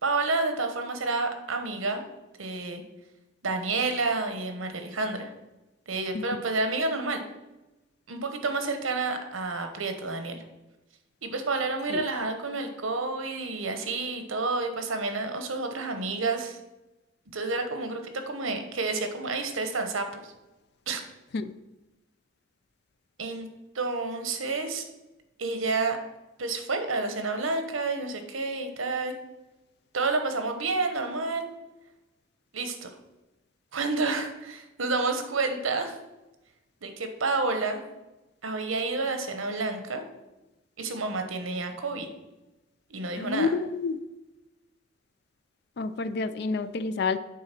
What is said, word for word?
Paola de todas formas era amiga de Daniela y de María Alejandra, de ellos, pero pues era amiga normal, un poquito más cercana a Prieto, Daniela. Y pues Paola era muy Sí. relajada con el COVID y así y todo, y pues también a sus otras amigas. Entonces era como un grupito como de, que decía como, ay, ustedes están sapos. Entonces ella pues fue a la cena blanca y no sé qué y tal. Todo lo pasamos bien, normal. Listo. Cuando nos damos cuenta de que Paola había ido a la cena blanca y su mamá tenía COVID y no dijo nada. Mm. Oh, por Dios, y no utilizaba el